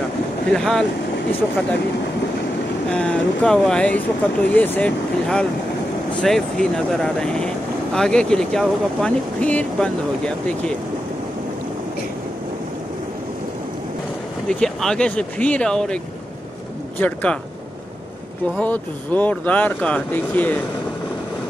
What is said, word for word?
फ़िलहाल इस वक्त अभी रुका हुआ है। इस वक्त तो ये सेट फ़िलहाल सेफ ही नज़र आ रहे हैं। आगे के लिए क्या होगा, पानी फिर बंद हो गया। अब देखिए देखिए आगे से फिर और एक झटका बहुत ज़ोरदार का। देखिए